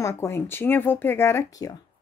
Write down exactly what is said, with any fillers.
Uma correntinha, vou pegar aqui, ó.